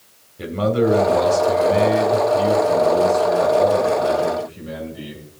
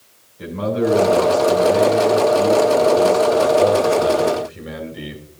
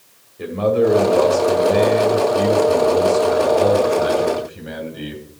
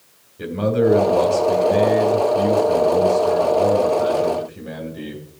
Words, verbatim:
A mother and lusting maid, youth and blister, all the treasures of humanity.